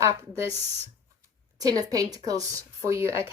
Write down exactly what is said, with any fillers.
up this Ten of Pentacles for you, okay?